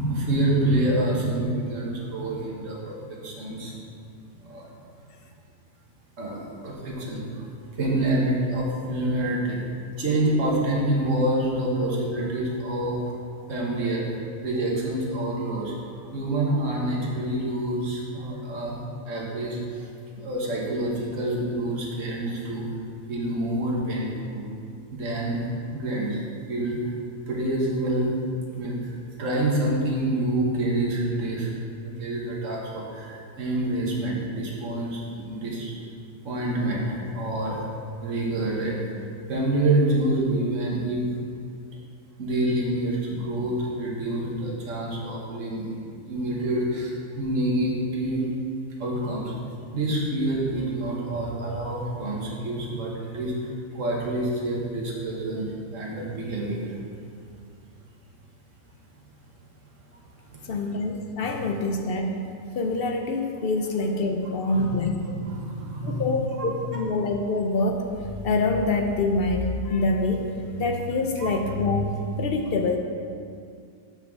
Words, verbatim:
Fear play a significant role in the perfection's uh, uh, perfection familiarity of familiarity. Change often involves the possibilities of familiar rejections or loss. Humans are naturally lose uh, uh, average uh, psychological loss tends to feel more painful than grants feel predictable means trying something new carries this carries the task of embracement, response, disappointment, or regret. Familiar choose even if they limit growth, reduce the chance of lim- immediate negative outcomes. This fear is not all allowed consequences, but it is quietly shape discussion and behavior. Sometimes I notice that familiarity feels like a bond like because it's like a worth around that the mind in the way that feels like more predictable